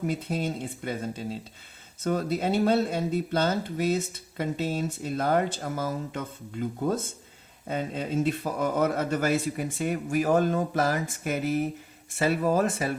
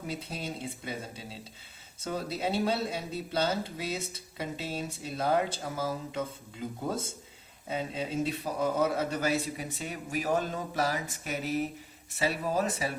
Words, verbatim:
methane is present in it. So the animal and the plant waste contains a large amount of glucose, and uh, in the or otherwise you can say, we all know plants carry cell wall. Cell